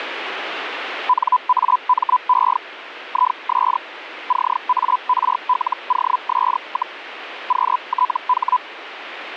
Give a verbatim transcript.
(no speech)